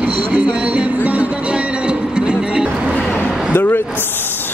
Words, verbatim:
The Ritz.